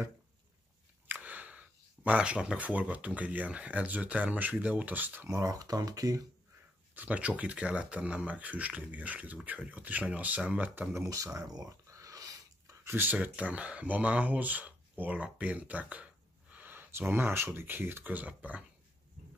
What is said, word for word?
Másnap meg forgattunk egy ilyen edzőtermes videót, azt ma raktam ki. Azt meg csokit kellett tennem, meg füstli, virslit, úgyhogy ott is nagyon szenvedtem, de muszáj volt. És visszajöttem mamához, holnap péntek, szóval a második hét közepe.